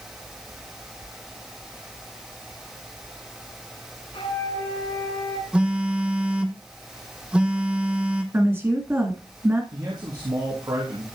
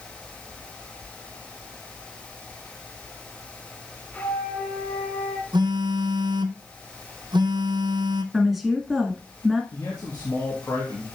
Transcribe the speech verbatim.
From his youth up, Matt. He had some small presence.